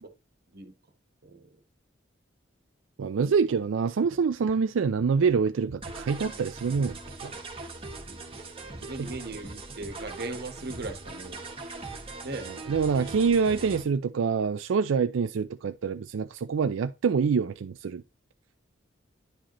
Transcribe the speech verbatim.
いいのか。まあ、むずいけどな、そもそもその店で何のビール置いてるかって書いてあったりするもん。メニュー見てるから電話するぐらいしかね。でもなんか金融相手にするとか商事相手にするとかやったら別になんかそこまでやってもいいような気もする。